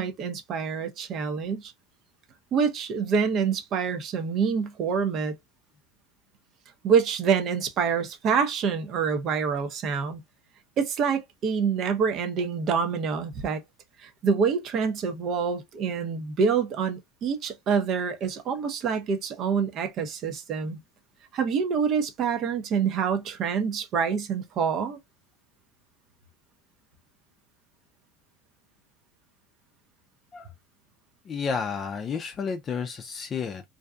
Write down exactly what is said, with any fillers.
might inspire a challenge, which then inspires a meme format, which then inspires fashion or a viral sound. It's like a never ending domino effect. The way trends evolved and build on each other is almost like its own ecosystem. Have you noticed patterns in how trends rise and fall? Yeah, usually there's a seed.